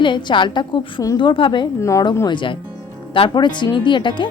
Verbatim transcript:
দিলে চালটা খুব সুন্দরভাবে নরম হয়ে যায়। তারপরে চিনি দিয়ে এটাকে